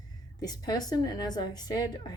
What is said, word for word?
this person. And as I said, I